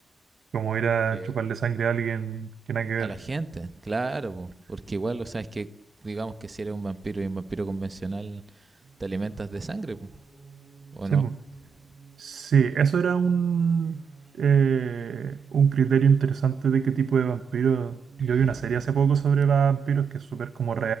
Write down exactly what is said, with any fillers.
como ir a Eh, chuparle sangre a alguien que nada que a la ver. gente, claro, po, porque igual, o sea, es que digamos que si eres un vampiro y un vampiro convencional, te alimentas de sangre, po, ¿o Sí, no? po. Sí, eso era un, eh, un criterio interesante de qué tipo de vampiro. Yo vi una serie hace poco sobre vampiros que es súper como real